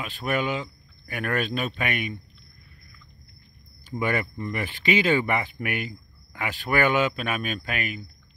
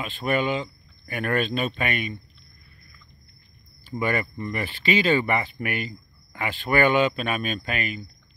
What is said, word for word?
swell up and there is no pain. But if a mosquito bites me, I swell up and I'm in pain.